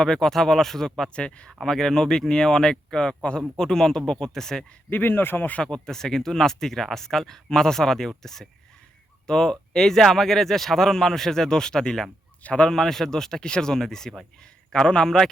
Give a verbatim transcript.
ভাবে কথা বলার সুযোগ পাচ্ছে, আমাদের নবিক নিয়ে অনেক কটু মন্তব্য করতেছে, বিভিন্ন সমস্যা করতেছে, কিন্তু নাস্তিকরা আজকাল মাথাচাড়া দিয়ে উঠতেছে। তো এই যে আমাদের যে সাধারণ মানুষের যে দোষটা দিলাম, সাধারণ মানুষের দোষটা কিসের জন্য দিছি ভাই? কারণ আমরা